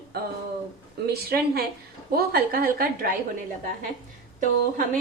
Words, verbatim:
मिश्रण है वो हल्का हल्का ड्राई होने लगा है, तो हमें